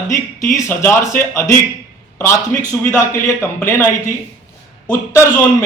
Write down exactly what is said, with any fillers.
अधिक तीस हजार से अधिक प्राथमिक सुविधा के लिए कंप्लेन आई थी। उत्तर जोन में